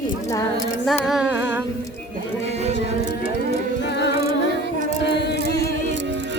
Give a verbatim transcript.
नाम